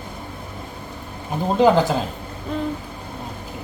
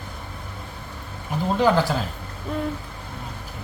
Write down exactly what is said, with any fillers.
അതുകൊണ്ട് കണ്ടച്ചനായി.